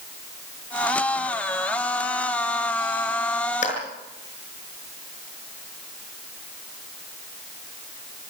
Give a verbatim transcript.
(no speech)